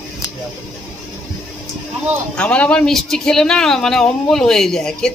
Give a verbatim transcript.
আমার আবার মিষ্টি খেলে না মানে অম্বল হয়ে যায়।